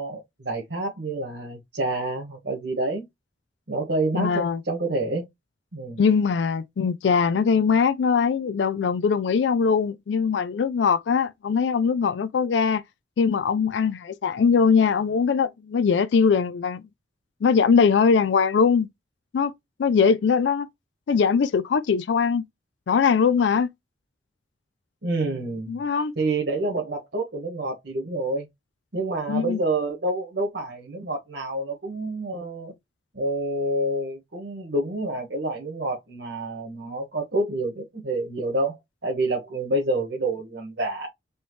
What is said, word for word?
giải khát như là trà hoặc là gì đấy, nó gây mát cho À, trong cơ thể ấy. Ừ. nhưng mà trà nó gây mát nó ấy, đồng đồng tôi đồng ý với ông luôn, nhưng mà nước ngọt á, ông thấy ông nước ngọt nó có ga, khi mà ông ăn hải sản vô nha, ông uống cái nó nó dễ tiêu đàn, đàn nó giảm đầy hơi đàng hoàng luôn, nó nó dễ nó nó nó giảm cái sự khó chịu sau ăn, rõ ràng luôn mà, Ừ. đúng không? Thì đấy là một mặt tốt của nước ngọt thì đúng rồi, nhưng mà bây Ừ. giờ đâu đâu phải nước ngọt nào nó cũng ờ, ờ, cũng đúng là cái loại nước ngọt mà nó có tốt nhiều cho cơ thể nhiều đâu, tại vì là bây giờ cái đồ làm giả